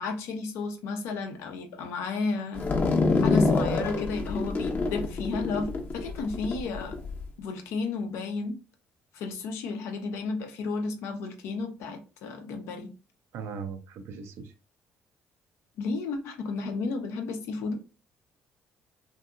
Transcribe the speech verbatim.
معاه chili sauce مثلًا أو يبقى معاه حاجة صغيّرة كده يبقى هو بيdip فيها، اللي هو فاكر كان في volcano باين في السوشي والحاجات دي دايمًا بيبقى في roll اسمها volcano بتاعة جمبري. أنا ما باحبش السوشي. ليه؟ ما إحنا كنا حلوين وبنحب السي فود.